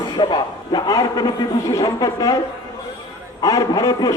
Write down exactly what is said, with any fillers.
সভা, যা আর কোন বিদেশি সম্পদ নয়, আর ভারতীয়